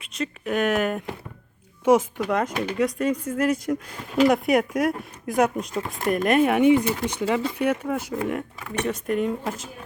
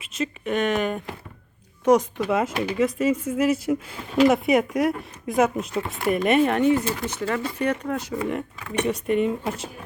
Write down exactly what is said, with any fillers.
küçük e, tostu var. Şöyle göstereyim sizler için. Bunun da fiyatı yüz altmış dokuz TL. Yani yüz yetmiş lira bir fiyatı var. Şöyle bir göstereyim açıp.